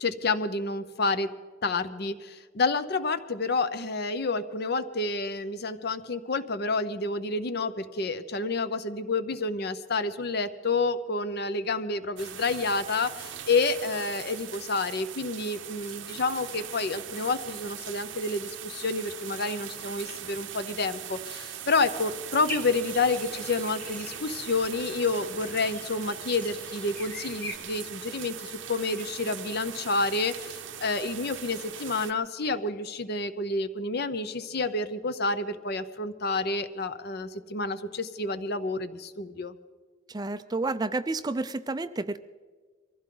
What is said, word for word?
cerchiamo di non fare tardi. Dall'altra parte però, eh, io alcune volte mi sento anche in colpa, però gli devo dire di no perché, cioè, l'unica cosa di cui ho bisogno è stare sul letto con le gambe proprio sdraiata e ehm, e riposare. Quindi, mhmm, diciamo che poi alcune volte ci sono state anche delle discussioni perché magari non ci siamo visti per un po' di tempo. Però ecco, proprio per evitare che ci siano altre discussioni, io vorrei insomma chiederti dei consigli, dei suggerimenti su come riuscire a bilanciare, ehm, il mio fine settimana sia con le uscite con gli con i miei amici, sia per riposare per poi affrontare la, ehm, settimana successiva di lavoro e di studio. Certo, guarda capisco perfettamente per